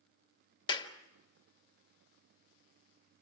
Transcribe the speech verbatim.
(no speech)